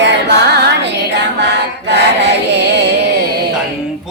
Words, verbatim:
வானிடம் அக்கரையே